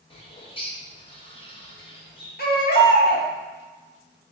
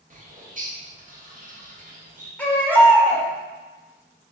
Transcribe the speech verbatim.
(no speech)